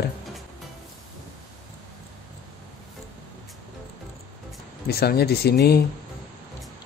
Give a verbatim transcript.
Misalnya di sini